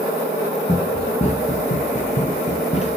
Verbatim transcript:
(no speech)